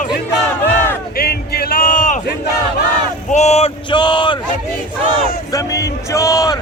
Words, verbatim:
जिंदाबाद इनकिलाब जिंदाबाद वोट चोर जमीन चोर